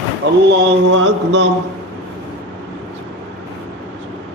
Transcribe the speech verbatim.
الله أكبر.